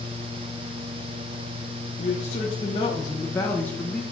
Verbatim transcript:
You had to search the mountains and the valleys for me.